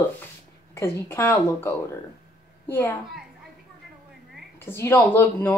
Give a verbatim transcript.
look, because you kind of look older. Yeah. Because you don't look normal.